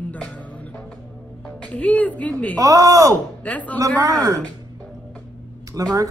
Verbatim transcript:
He's getting it. Oh! That's so Laverne. Laverne.